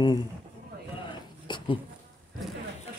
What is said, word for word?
Hmm.